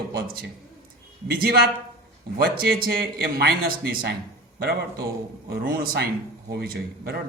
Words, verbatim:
પદ છે. બીજી વાત, વચ્ચે છે એ માઇનસની સાઇન, બરાબર, તો ઋણ સાઇન હોવી જોઈએ, બરાબર.